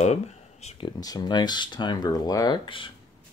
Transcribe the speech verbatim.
So getting some nice time to relax.